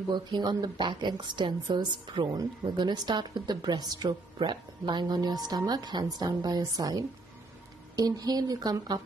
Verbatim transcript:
Working on the back extensors prone. We're going to start with the breaststroke prep, lying on your stomach, hands down by your side. Inhale, you come up